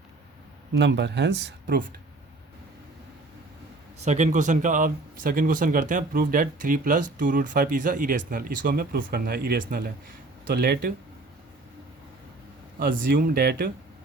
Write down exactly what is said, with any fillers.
Number, hence proofed. Second question का अब second question करते हैं। Proof that three plus two root five is a irrational. इसको हमें प्रूफ करना है, इरेशनल है। तो लेट अज्यूम डैट